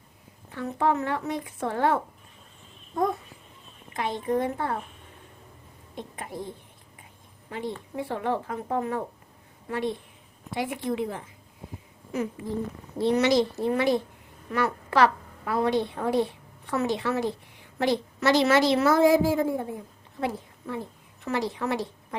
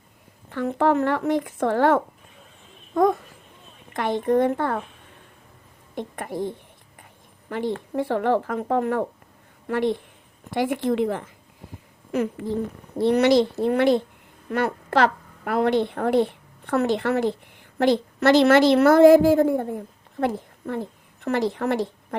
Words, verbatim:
พังป้อมแล้วไม่สนแล้วโอ้ไก่เกินเปล่าไอ้ไก่มาดิไม่สนแล้วพังป้อมแล้วมาดิใช้สกิลดีกว่าอืมยิงยิงมาดิยิงมาดิมาปรับเอามาดิเอาดิเข้ามาดิเข้ามาดิมาดิมาดิมาดิมาเลยมาดิมาดิมาดิมาดิเข้ามาดิเข้ามาดิมา